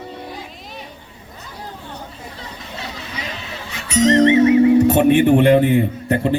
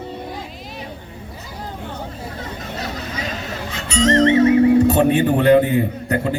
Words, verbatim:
คนนี้ดูแล้วนี่แต่คนนี้